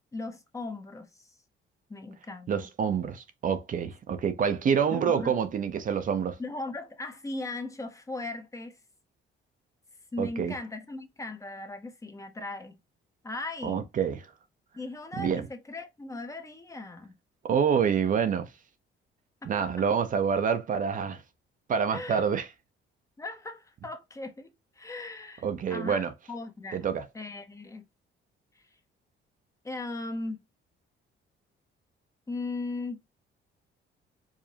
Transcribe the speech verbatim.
Los hombros. Me encanta. Los hombros. Ok, ok. ¿Cualquier Los hombro o hombros, cómo tienen que ser los hombros? los hombros así anchos, fuertes. Me Ok, encanta, eso me encanta, de verdad que sí, me atrae. Ay, ok. dije uno de mis Bien. secretos, no debería. Uy, bueno. Nada, lo vamos a guardar para, para más tarde. Ok. Ok, Ajá, bueno, te otra. toca. Eh, em, mm,